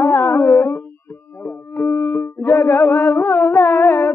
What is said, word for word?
ಜಗವಲ್ಲ